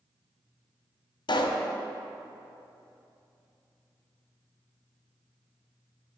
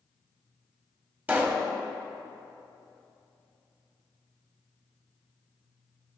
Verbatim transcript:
(no speech)